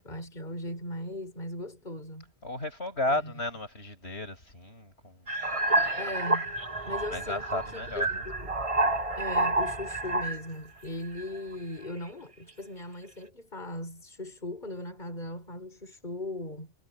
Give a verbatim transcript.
Eu acho que é o jeito mais, mais gostoso. Ou refogado, É, né, numa frigideira, assim, com é, mas eu mais sinto assado que, por melhor. exemplo, é, o chuchu mesmo, ele, eu não, tipo assim, minha mãe sempre faz chuchu, quando eu vou na casa dela, ela faz o chuchu,